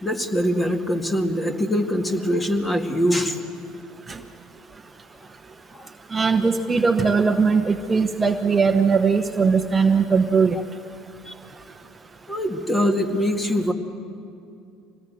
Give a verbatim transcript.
That's very valid concern. The ethical considerations are huge. And the speed of development, it feels like we are in a race to understand and control it. It does. It makes you